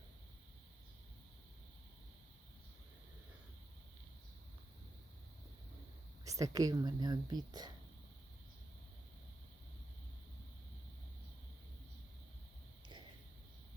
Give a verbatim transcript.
Ось такий у мене обід.